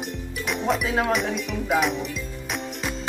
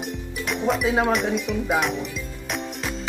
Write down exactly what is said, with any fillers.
Kuha tayo naman ganitong dahon.